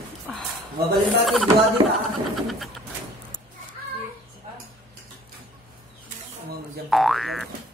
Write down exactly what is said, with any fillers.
Mabalin natin, dua din ah. Ang mga